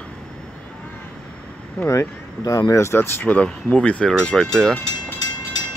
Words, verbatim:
Alright, down there, that's where the movie theater is right there.